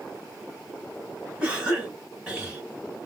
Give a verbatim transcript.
(no speech)